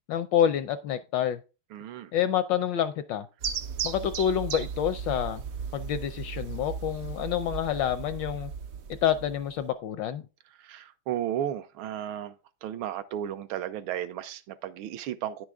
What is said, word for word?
ng pollen at nectar. Hmm. Eh, matanong lang kita, makatutulong ba ito sa pagdedesisyon mo kung anong mga halaman yung itatanim mo sa bakuran? Oo, ah, actually makakatulong talaga dahil mas napag-iisipan ko